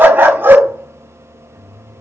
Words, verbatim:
(no speech)